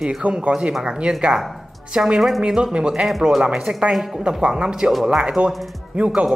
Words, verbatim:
thì không có gì mà ngạc nhiên cả. Xiaomi Redmi Note mười một E Pro là máy xách tay cũng tầm khoảng năm triệu đổ lại thôi. Nhu cầu của